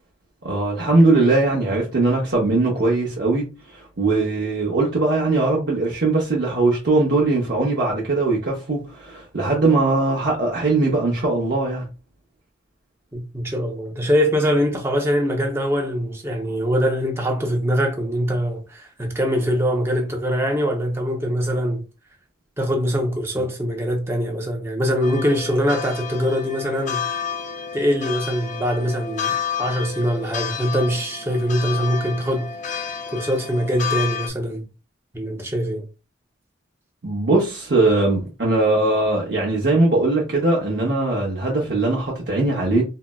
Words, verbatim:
آه الحمد لله، يعني عرفت ان انا اكسب منه كويس قوي. وقلت بقى يعني يا رب القرشين بس اللي حوشتهم دول ينفعوني بعد كده ويكفوا لحد ما احقق حلمي بقى ان شاء الله يعني. ان شاء الله. انت شايف مثلا ان انت خلاص يعني المجال ده هو المس... يعني هو ده اللي انت حاطه في دماغك وان انت هتكمل فيه اللي هو مجال التجارة يعني، ولا انت ممكن مثلا تاخد مثلا كورسات في مجالات تانية مثلا؟ يعني مثلا ممكن الشغلانة بتاعت التجارة دي مثلا تقل مثلا بعد مثلا عشر سنين ولا حاجة، فانت مش شايف ان انت مثلا ممكن تاخد كورسات في مجال تاني مثلا؟ اللي انت شايف ايه؟ بص، آه، انا يعني زي ما بقول لك كده ان انا الهدف اللي انا حاطط عيني عليه